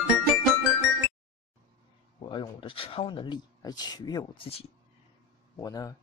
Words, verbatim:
我要用我的超能力来取悦我自己。我呢，